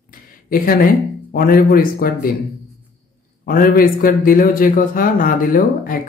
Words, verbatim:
এখানে ওয়ানের উপর স্কোয়ার দিন, ওয়ানের উপর স্কোয়ার দিলেও যে কথা, না দিলেও এক